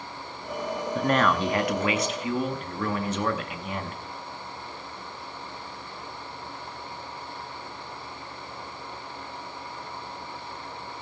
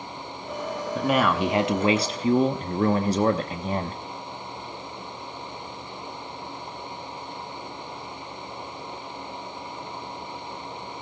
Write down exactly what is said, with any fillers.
But now he had to waste fuel and ruin his orbit again.